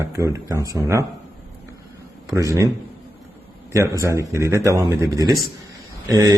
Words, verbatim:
gördükten sonra projenin diğer özellikleriyle devam edebiliriz. Ee,